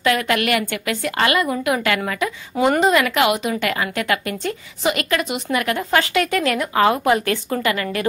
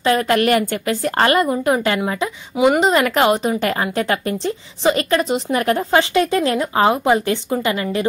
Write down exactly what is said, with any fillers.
తల్లి అని చెప్పేసి అలాగ ఉంటూ ఉంటాయి అనమాట. ముందు వెనక అవుతుంటాయి అంతే తప్పించి. సో ఇక్కడ చూస్తున్నారు కదా, ఫస్ట్ అయితే నేను ఆవు పాలు తీసుకుంటానండి.